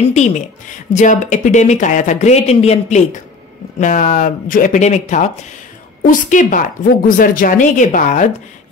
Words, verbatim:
ninety में जब epidemic आया था, ग्रेट इंडियन प्लेग जो एपिडेमिक था, उसके बाद वो गुजर जाने के बाद